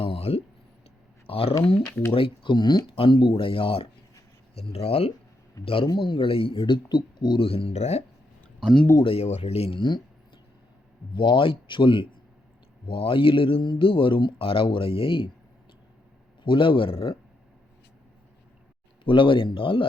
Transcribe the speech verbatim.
அறம் உரைக்கும் அன்பு உடையார் என்றால் தர்மங்களை எடுத்து கூறுகின்ற அன்பு உடையவர்களின் வாய்ச்சொல், வாயிலிருந்து வரும் அறவுரையை புலவர் புலவர் என்றால்